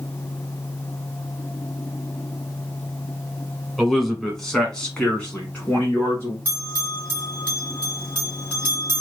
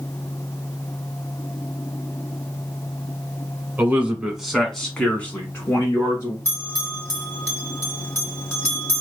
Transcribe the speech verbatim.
Elizabeth sat scarcely twenty yards away.